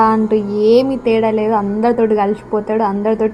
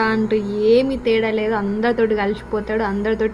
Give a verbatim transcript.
అంటూ ఏమి తేడా లేదు, అందరితోటి కలిసిపోతాడు, అందరితోటి